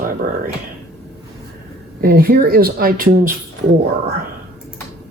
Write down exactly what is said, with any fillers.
library. And here is iTunes four.